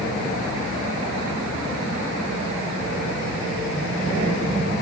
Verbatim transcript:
(no speech)